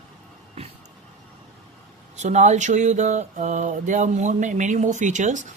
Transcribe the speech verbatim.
So now I'll show you the uh, there are more many more features.